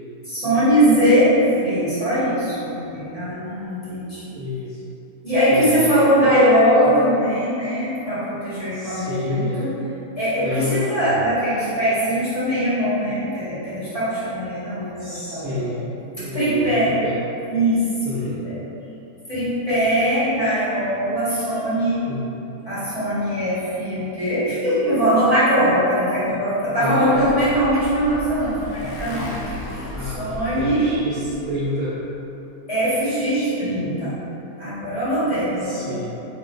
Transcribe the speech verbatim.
Som de Z V, só isso. Ah, entendi. Isso. E aí que você falou gaiola também, né, para proteger o Sim. equipamento. É, Aham. precisa daqueles pezinhos também, é bom, né? Tele- telescópicos também, é, não, telescópicos. Sim. O Tripé, tripé. isso, Uhum. tripé. Tripé, gaiola, Sony, a Sony F o quê? Eu vou anotar agora, tá? Que agora eu tava Aham. anotando mentalmente, mas não tá salvando, tá na minha caneta aqui. Sony F X trinta. F X trinta. Agora eu anotei, agora eu vou Sim.